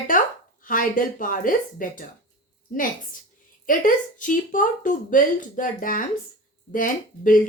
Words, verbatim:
better, Hyderabad is better. Next, it is cheaper to build the dams than building